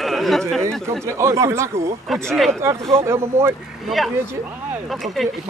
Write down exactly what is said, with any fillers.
Komt er, oh, mag lachen hoor. Goed zie je op de achtergrond, helemaal mooi. Nog een keertje.